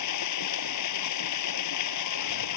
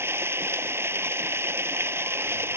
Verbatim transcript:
(no speech)